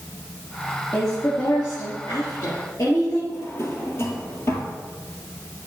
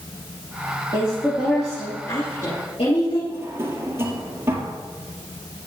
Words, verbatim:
Is the person after anything?